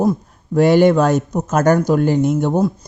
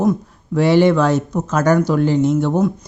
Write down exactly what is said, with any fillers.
வேலைவாய்ப்பு கடன் தொல்லை நீங்கவும்